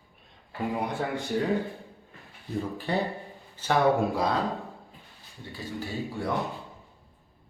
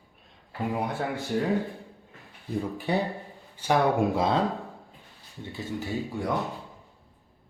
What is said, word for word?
공용 화장실, 이렇게 샤워 공간 이렇게 좀 돼 있고요.